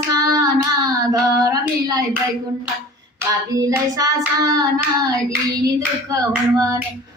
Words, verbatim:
साना घर मिलाई बैकुण्ठ पापीलाई सासना दिने दुःख हुन् भने